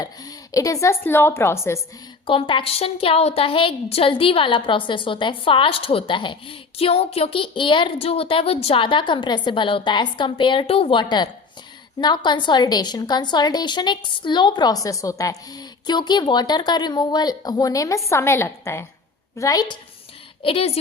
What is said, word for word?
It is a slow process. Compaction क्या होता है, एक जल्दी वाला प्रोसेस होता है, फास्ट होता है। क्यों? क्योंकि एयर जो होता है वो ज़्यादा कंप्रेसिबल होता है as compare to water. Now consolidation, consolidation एक स्लो प्रोसेस होता है क्योंकि वाटर का रिमूवल होने में समय लगता है, राइट। It is